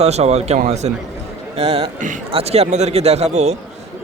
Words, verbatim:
সবার কেমন আছেন? আজকে আপনাদেরকে দেখাবো